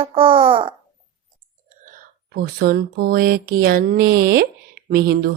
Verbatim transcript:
පොසොන් පෝය කියන්නේ මිහිඳු